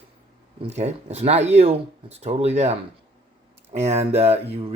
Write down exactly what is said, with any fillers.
Okay? It's not you. It's totally them. And uh, you